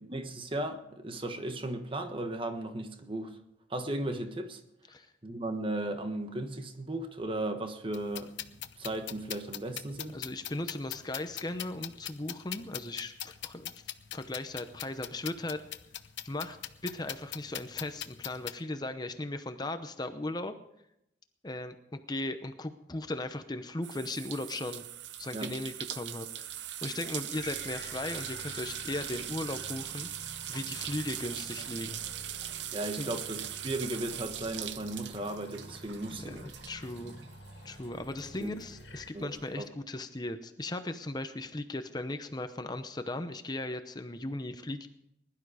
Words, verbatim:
Nächstes Jahr ist, wahrsch- ist schon geplant, aber wir haben noch nichts gebucht. Hast du irgendwelche Tipps, wie man äh, am günstigsten bucht oder was für Seiten vielleicht am besten sind? Also ich benutze immer Skyscanner, um zu buchen. Also ich ver- vergleiche halt Preise, aber ich würde halt, macht bitte einfach nicht so einen festen Plan, weil viele sagen ja, ich nehme mir von da bis da Urlaub ähm, und gehe und guck, buche dann einfach den Flug, wenn ich den Urlaub schon sozusagen Ja, genehmigt bekommen habe. Und ich denke mir, ihr seid mehr frei und ihr könnt euch eher den Urlaub buchen, wie die Flüge günstig liegen. ja, ich glaube, das Schwierige wird halt sein, dass meine Mutter arbeitet, deswegen muss Ja, sie. true, true. Aber das Ding ist, es gibt manchmal echt gute Deals. Ich habe jetzt zum Beispiel, ich fliege jetzt beim nächsten Mal von Amsterdam. Ich gehe ja jetzt im Juni, fliege